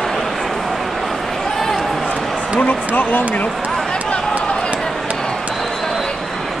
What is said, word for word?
Run-up's not long enough.